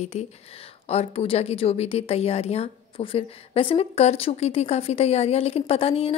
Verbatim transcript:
थी और पूजा की जो भी थी तैयारियां वो फिर वैसे मैं कर चुकी थी काफ़ी तैयारियां, लेकिन पता नहीं है ना